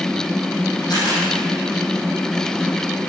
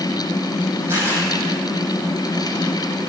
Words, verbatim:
(no speech)